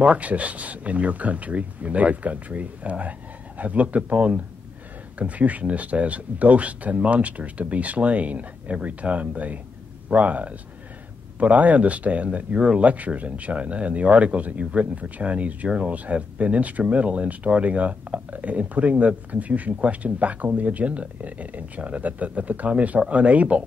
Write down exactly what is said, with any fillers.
Marxists in your country, your native right. country, uh, have looked upon Confucianists as ghosts and monsters to be slain every time they rise. But I understand that your lectures in China and the articles that you've written for Chinese journals have been instrumental in starting a, in putting the Confucian question back on the agenda in, in China, that the, that the communists are unable